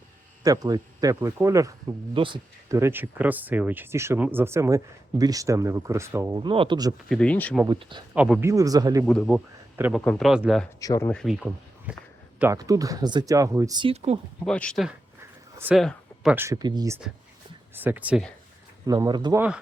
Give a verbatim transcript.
Теплий, теплий колір, досить, до речі, красивий. Частіше за все ми більш темний використовували. Ну, а тут же піде інший, мабуть, або білий взагалі буде, бо треба контраст для чорних вікон. Так, тут затягують сітку, бачите, це перший під'їзд секції номер два.